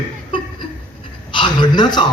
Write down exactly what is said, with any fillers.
हा रडण्याचा